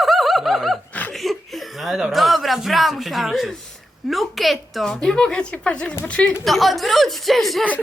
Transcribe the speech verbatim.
No ale dobra, dobra, bramka. Lucchetto. Nie mogę ci patrzeć w oczy. To odwróćcie się.